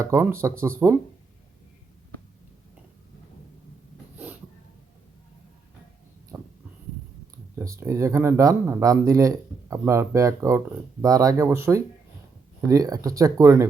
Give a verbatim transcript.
account successful. Just এই যেখানে ডান ডান দিলে আপনার পে অ্যাকাউন্ট তার আগে অবশ্যই একটা চেক করে নেবেন।